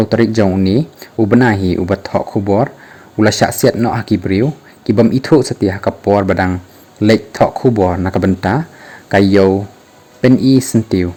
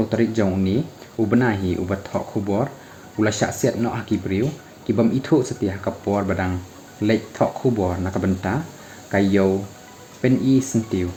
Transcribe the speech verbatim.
tarik jauh ni ubenahi ubat hok kubor ula syaksiat no akibriu kibam itu setiah kapor badang lek thok kubor nakabenta kayo pen i sentiu